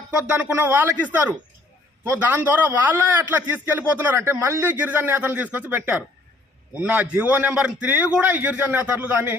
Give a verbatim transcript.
తప్పొద్దు అనుకున్న వాళ్ళకి ఇస్తారు. సో దాని ద్వారా వాళ్ళే అట్లా తీసుకెళ్ళిపోతున్నారు. అంటే మళ్ళీ గిరిజన నేతలు తీసుకొచ్చి పెట్టారు. ఉన్న జియో నెంబర్ త్రీ కూడా ఈ గిరిజన నేతలు దాన్ని